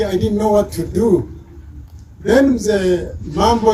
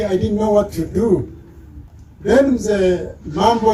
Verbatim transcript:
I didn't know what to do. Then the mambo